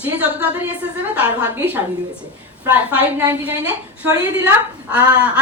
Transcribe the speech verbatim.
যে যত তাড়াতাড়ি এসে যাবে তার ভাগ্যেই শাড়ি রয়েছে। প্রায় ফাইভ নাইনটি নাইনে সরিয়ে দিলাম।